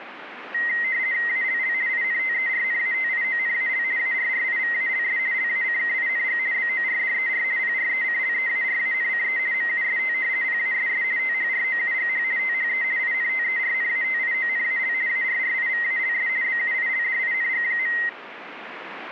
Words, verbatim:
(no speech)